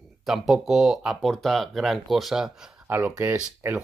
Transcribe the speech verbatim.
tampoco aporta gran cosa a lo que es el